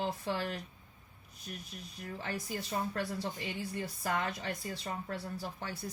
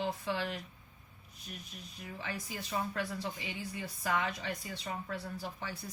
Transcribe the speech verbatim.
of uh, I see a strong presence of Aries, Leo, Sag. I see a strong presence of Pisces,